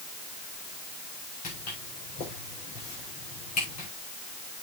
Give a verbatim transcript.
(no speech)